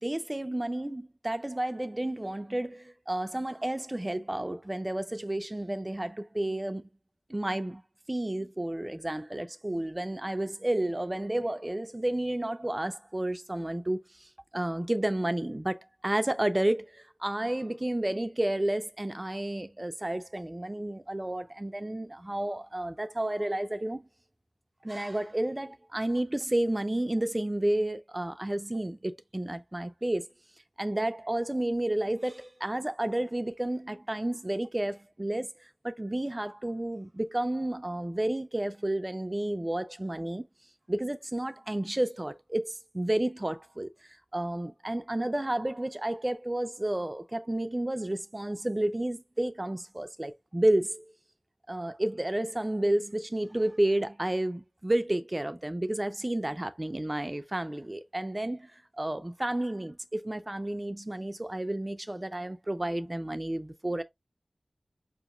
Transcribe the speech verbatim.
They saved money. That is why they didn't wanted uh, someone else to help out when there was situation when they had to pay um, my fee, for example, at school when I was ill or when they were ill. So they needed not to ask for someone to uh, give them money. But as an adult, I became very careless and I uh, started spending money a lot. And then how uh, that's how I realized that, you know, when I got ill, that I need to save money in the same way uh, I have seen it in at my place. And that also made me realize that as an adult we become at times very careless, but we have to become uh, very careful when we watch money, because it's not anxious thought, it's very thoughtful. Um, and another habit which I kept was uh, kept making was responsibilities. They comes first, like bills. Uh, if there are some bills which need to be paid, I will take care of them, because I've seen that happening in my family. And then um, family needs, if my family needs money, so I will make sure that I provide them money before